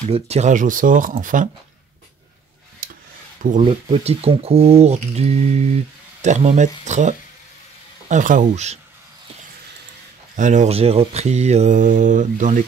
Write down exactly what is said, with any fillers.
le tirage au sort, enfin, pour le petit concours du thermomètre infrarouge. Alors j'ai repris euh, dans les